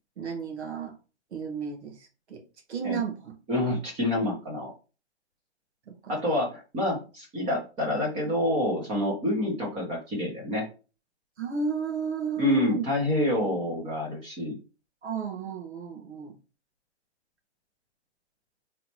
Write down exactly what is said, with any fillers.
何が有名ですっけ？チキン南蛮？うん、チキン南蛮かな。とか。あとは、まあ、好きだったらだけど、その、海とかが綺麗だよね。あうん、太平洋があるし。あ。うんうんうんうん。